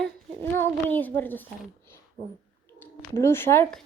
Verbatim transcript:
No ogólnie jest bardzo stary. Blue Shark